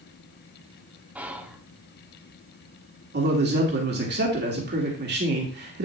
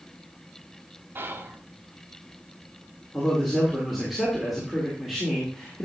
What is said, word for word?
Although the Zeppelin was accepted as a perfect machine,